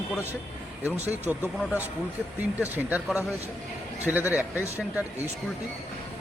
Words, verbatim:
করেছে এবং সেই চোদ্দো পনেরোটা স্কুলকে তিনটে সেন্টার করা হয়েছে। ছেলেদের একটাই সেন্টার এই স্কুলটি,